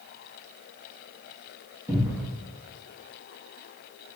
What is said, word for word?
(no speech)